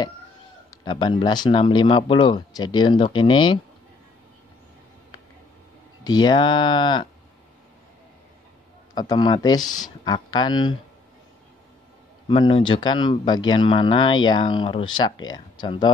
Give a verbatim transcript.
delapan belas enam lima puluh. Jadi untuk ini dia otomatis akan menunjukkan bagian mana yang rusak ya. Contoh